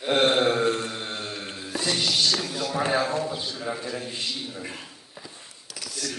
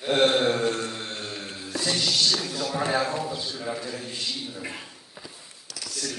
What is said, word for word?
Euh, c'est difficile de vous en parler avant parce que l'intérêt du film, c'est